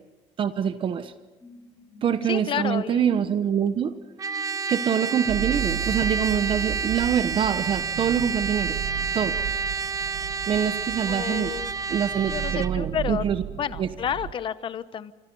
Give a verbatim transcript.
tan fácil como eso. Porque Sí, claro, honestamente y vivimos en un mundo que todo lo compra el dinero. O sea, digamos la, la verdad, o sea, todo lo compra el dinero, todo. Menos quizás la salud, pues, la salud, yo no sé pero tú, bueno, pero incluso bueno, eso. claro que la salud también.